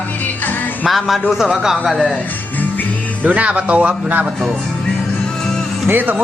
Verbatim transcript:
มามาดูส่วนประกอบกันเลยดูหน้าประตูครับดูหน้าประตูนี่สมมติ